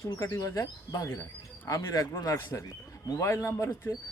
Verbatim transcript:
চুলকাটি বাজার, বাগেরহাট। আমির agro nursery. Mobile number হচ্ছে